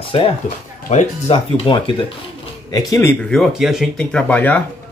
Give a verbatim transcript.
Certo? Olha que desafio bom aqui. Da... Equilíbrio, viu? Aqui a gente tem que trabalhar